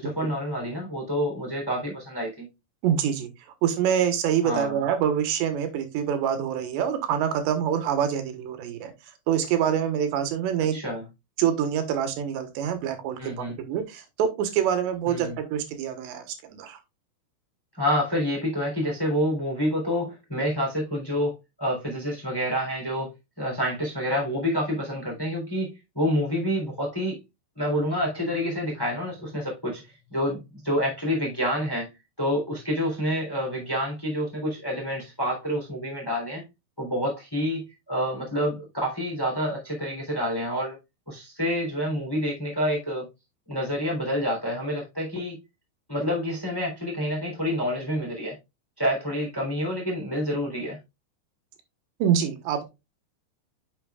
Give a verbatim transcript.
Christopher Nolan वाली ना, वो तो मुझे काफ़ी पसंद आई थी। जी, जी। उसमें सही बताया हाँ, गया है, भविष्य में पृथ्वी बर्बाद हो रही है और खाना खत्म और हवा जहरीली हो रही है। तो इसके बारे में मेरे ख़्याल से उसमें नई अच्छा। जो दुनिया तलाशने निकलते हैं ब्लैक होल के हुँ, पार हुँ। के लिए, तो उसके बारे में बहुत अच्छा हुँ। ट्विस्ट दिया गया है उसके अंदर। हाँ, फिर ये भी तो है कि जैसे वो मूवी को तो मेरे ख़्याल से खुद जो अ, फिज़िसिस्ट वग़ैरह हैं, जो अ, साइंटिस्ट वग़ैरह हैं, वो भी काफ़ी पसंद करते हैं क्योंकि वो मूवी भी बहुत ही मैं बोलूँगा अच्छे तरीके से दिखाया है ना उसने सब कुछ। जो जो एक्चुअली विज्ञान है, तो उसके जो उसने अ, विज्ञान के जो उसने कुछ एलिमेंट्स पात्र उस मूवी में डाले हैं, वो बहुत ही अ, मतलब काफ़ी ज़्यादा अच्छे तरीके से डाले हैं और उससे जो है मूवी देखने का एक नज़रिया बदल जाता है। हमें लगता है कि मतलब जिससे हमें एक्चुअली कहीं न कहीं थोड़ी नॉलेज भी मिल रही है। चाहे थोड़ी कम ही हो लेकिन मिल ज़रूर रही है। जी, आप